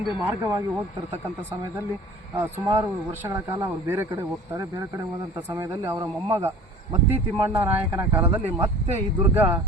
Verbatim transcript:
ಮುಂದೆ ಮಾರ್ಗವಾಗಿ ಹೋಗ್ತಿರ್ತಕ್ಕಂಥ ಸಮಯದಲ್ಲಿ ಸುಮಾರು ವರ್ಷಗಳ ಕಾಲ ಅವರು ಬೇರೆ ಕಡೆ ಹೋಗ್ತಾರೆ. ಬೇರೆ ಕಡೆ ಹೋದಂಥ ಸಮಯದಲ್ಲಿ ಅವರ ಮೊಮ್ಮಗ ಮತ್ತಿ ತಿಮ್ಮಣ್ಣ ನಾಯಕನ ಕಾಲದಲ್ಲಿ ಮತ್ತೆ ಈ ದುರ್ಗ